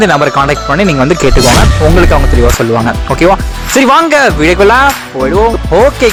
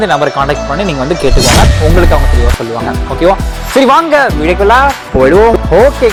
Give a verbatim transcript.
இந்த நம்பரை காண்டாக்ட் பண்ணி நீங்கள் வந்து கேட்டுக்கோங்க, உங்களுக்கு அவங்க தெளிவாக சொல்லுவாங்க. ஓகேவா? சரி வாங்க வீடியோக்குள்ள போயிடுவோம். ஓகே